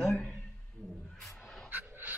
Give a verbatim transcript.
No.